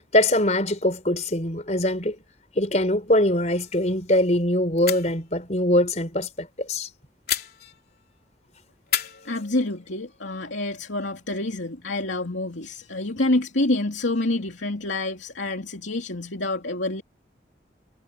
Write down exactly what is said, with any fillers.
That's the magic of good cinema, isn't it? It can open your eyes to entirely new world and per- new words and perspectives. Absolutely. Uh, it's one of the reason I love movies. Uh, you can experience so many different lives and situations without ever